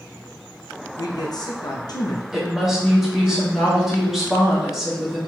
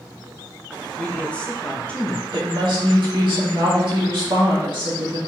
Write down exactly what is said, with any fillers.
We get sick on too. It must needs be some novelty respond, as said within